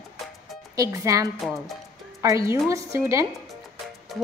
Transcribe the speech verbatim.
Example: are you a student?